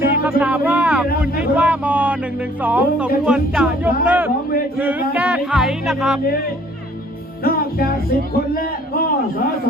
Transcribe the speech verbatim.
มีคำถามว่าคุณคิดว่ามอหนึ่งหนึ่งสองสมควรจะยกเลิกหรือแก้ไขนะครับนอกจากสิบคนและก็สส